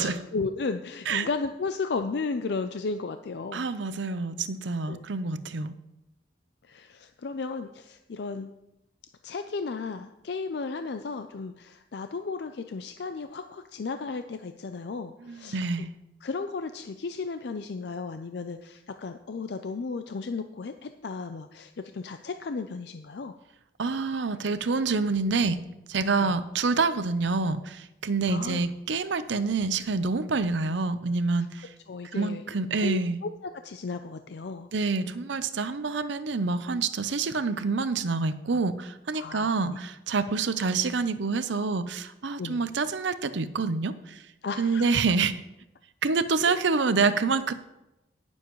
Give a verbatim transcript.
말고는 인간은 풀 수가 없는 그런 주제인 것 같아요. 아 맞아요. 진짜 네. 그런 것 같아요. 그러면 이런 책이나 게임을 하면서 좀 나도 모르게 좀 시간이 확확 지나갈 때가 있잖아요. 좀 네. 그런 거를 즐기시는 편이신가요? 아니면은 약간 '어 나 너무 정신 놓고 했 했다.' 막 이렇게 좀 자책하는 편이신가요? 아 되게 좋은 질문인데 제가 둘 다거든요. 근데 아 이제 게임할 때는 시간이 너무 빨리 가요. 왜냐면 그쵸. 이게 그만큼 거의 예. 시간살같이 지날 것 같아요. 네. 정말 진짜 한 번 하면은 막 한 진짜 세 시간은 금방 지나가 있고 아 하니까 네. 잘 벌써 잘 시간이고 해서 아 좀 막 네. 짜증 날 때도 있거든요. 아 근데 근데 또 생각해 보면 내가 그만큼